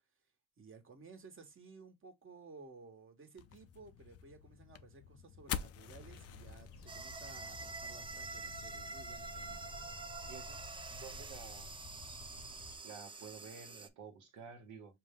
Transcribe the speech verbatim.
Y al comienzo es así un poco de ese tipo, pero después ya comienzan a aparecer cosas sobrenaturales y ya te comienza a atrapar bastante la serie. Muy buena realmente. ¿Y esa? ¿Dónde la, la puedo ver? ¿La puedo buscar? Digo,